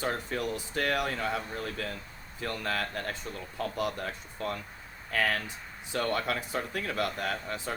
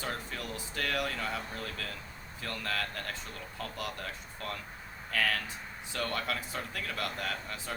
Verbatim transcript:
started to feel a little stale. You know, I haven't really been feeling that, that extra little pump up, that extra fun. And so I kind of started thinking about that, and I started